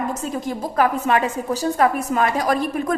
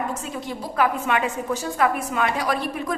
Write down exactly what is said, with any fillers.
book से, क्योंकि ये बुक काफ़ी स्मार्ट है, इसमें क्वेश्चंस काफ़ी स्मार्ट है और ये बिल्कुल